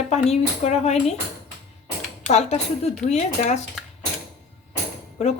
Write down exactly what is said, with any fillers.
পানি ইউজ করা হয়নি, চালটা শুধু ধুয়ে জাস্ট ওরকম